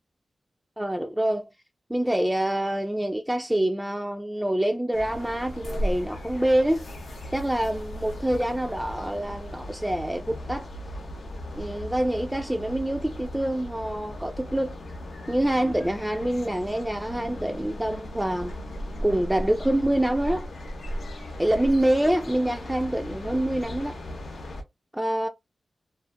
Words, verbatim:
Ờ đúng rồi, mình thấy ờ, những cái ca sĩ mà nổi lên drama thì mình thấy nó không bền ấy, chắc là một thời gian nào đó là nó sẽ vụt tắt. Ừ, và những cái ca sĩ mà mình yêu thích thì thường họ có thực lực, như hai anh Tuấn chẳng hạn, mình đã nghe nhạc hai anh Tuấn tầm khoảng cũng đã được hơn mười năm rồi đó. Ấy là mình mê á, mình nhạc hai anh Tuấn hơn mười năm rồi đó. Ờ,